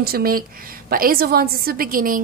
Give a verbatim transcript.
to make, but as of once it's the beginning.